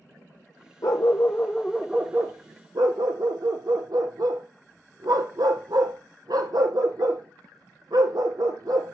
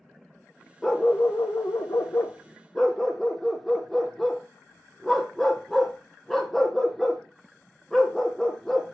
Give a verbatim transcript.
(no speech)